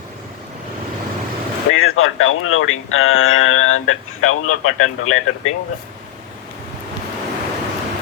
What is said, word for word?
This is for downloading uh, and the download button related things.